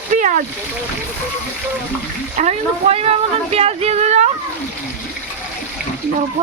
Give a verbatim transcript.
পেঁয়াজ এখন কিন্তু পরিমাণ মতন পেঁয়াজ দিয়ে দাও।